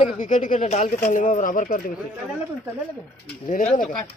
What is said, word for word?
Wicket के डाल के बराबर कर दे, लेने दो ना।